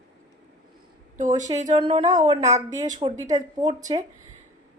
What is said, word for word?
তো সেই জন্য না ওর নাক দিয়ে সর্দিটা পড়ছে।